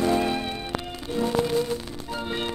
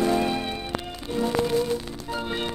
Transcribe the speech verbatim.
(no speech)